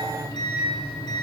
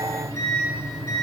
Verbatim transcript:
(no speech)